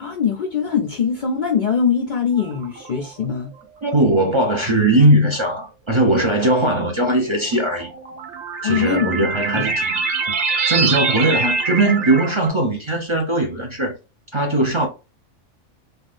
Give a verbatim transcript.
啊，你会觉得很轻松，那你要用意大利语学习吗？不，我报的是英语的项目，而且我是来交换的，我交换一学期而已。其实啊，我觉得还还是挺，相比较国内的话，这边比如说上课每天虽然都有，但是他就上